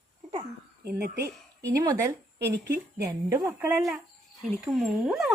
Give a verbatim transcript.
കേട്ടോ. എന്നിട്ട് ഇനി മുതൽ എനിക്ക് രണ്ട് മക്കളല്ല, എനിക്ക് മൂന്ന്